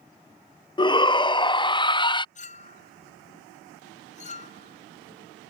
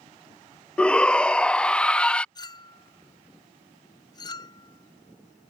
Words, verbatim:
(no speech)